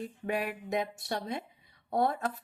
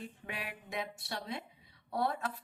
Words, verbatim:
Bed depth सब है। और